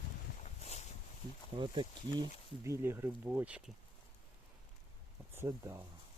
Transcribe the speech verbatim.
Отакі білі грибочки. Оце да.